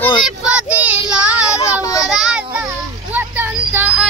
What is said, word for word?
और